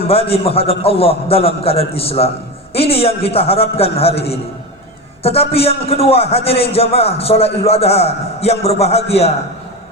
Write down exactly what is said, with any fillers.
kembali menghadap Allah dalam keadaan Islam. Ini yang kita harapkan hari ini. Tetapi yang kedua, hadirin jamaah salat Idul Adha yang berbahagia,